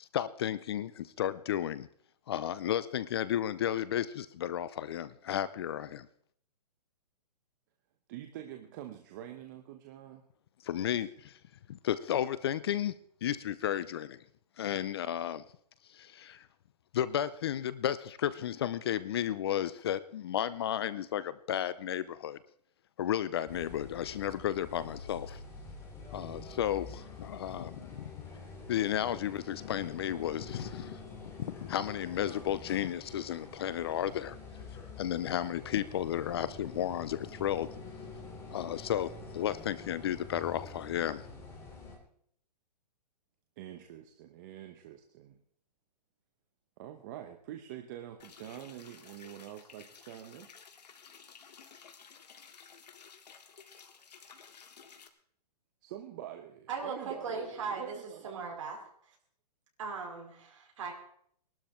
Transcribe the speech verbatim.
stop thinking and start doing. Uh, and the less thinking I do on a daily basis, the better off I am, the happier I am. Do you think it becomes draining, Uncle John? For me, the overthinking used to be very draining. And uh, the best thing, the best description someone gave me was that my mind is like a bad neighborhood, a really bad neighborhood. I should never go there by myself. Uh, so uh, the analogy was explained to me was how many miserable geniuses in the planet are there, and then how many people that are absolute morons are thrilled. Uh, so the less thinking I do, the better off I am. Interesting, interesting. All right, appreciate that, Uncle John. Any, anyone else like to chime in? Somebody. I will quickly. Hi, this is Samara Beth. Um, hi.